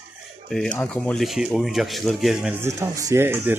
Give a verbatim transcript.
Ee, Anka Mall'deki oyuncakçıları gezmenizi tavsiye ederim.